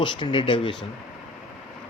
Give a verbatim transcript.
post standard deviation.